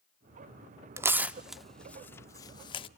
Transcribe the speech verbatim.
(no speech)